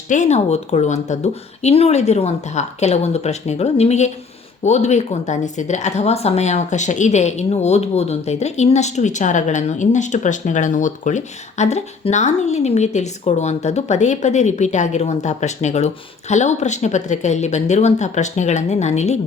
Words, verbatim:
ಅಷ್ಟೇ ನಾವು ಓದ್ಕೊಳ್ಳುವಂಥದ್ದು. ಇನ್ನುಳಿದಿರುವಂತಹ ಕೆಲವೊಂದು ಪ್ರಶ್ನೆಗಳು ನಿಮಗೆ ಓದಬೇಕು ಅಂತ ಅನಿಸಿದರೆ ಅಥವಾ ಸಮಯಾವಕಾಶ ಇದೆ ಇನ್ನೂ ಓದ್ಬೋದು ಅಂತ ಇದ್ದರೆ ಇನ್ನಷ್ಟು ವಿಚಾರಗಳನ್ನು ಇನ್ನಷ್ಟು ಪ್ರಶ್ನೆಗಳನ್ನು ಓದ್ಕೊಳ್ಳಿ. ಆದರೆ ನಾನಿಲ್ಲಿ ನಿಮಗೆ ತಿಳಿಸ್ಕೊಡುವಂಥದ್ದು ಪದೇ ಪದೇ ರಿಪೀಟ್ ಆಗಿರುವಂತಹ ಪ್ರಶ್ನೆಗಳು, ಹಲವು ಪ್ರಶ್ನೆ ಪತ್ರಿಕೆಯಲ್ಲಿ ಬಂದಿರುವಂತಹ ಪ್ರಶ್ನೆಗಳನ್ನೇ ನಾನಿಲ್ಲಿ